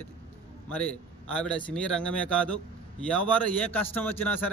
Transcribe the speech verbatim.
మరి ఆవిడ సినీ రంగమే కాదు, ఎవరు ఏ కష్టం వచ్చినా సరే